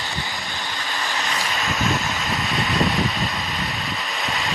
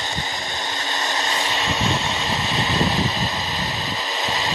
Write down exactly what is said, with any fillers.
(no speech)